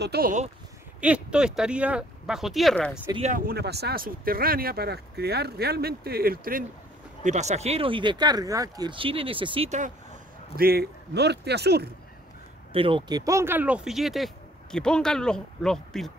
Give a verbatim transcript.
todo, esto estaría bajo tierra, sería una pasada subterránea para crear realmente el tren de pasajeros y de carga que el Chile necesita de norte a sur. Pero que pongan los billetes, que pongan los, los,